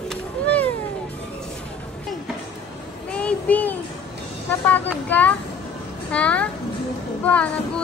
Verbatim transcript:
Baby, napagod ka? Ha? Ba, nag